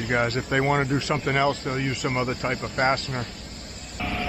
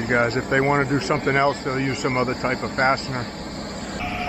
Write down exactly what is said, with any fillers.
You guys, if they want to do something else, they'll use some other type of fastener.